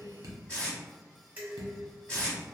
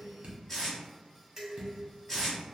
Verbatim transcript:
(no speech)